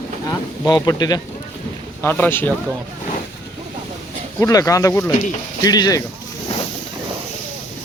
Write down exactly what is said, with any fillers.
भावपट्टी द्या. अठराशे एक्कावन्न. कुठला कांदा कुठला? टीडीचा आहे का?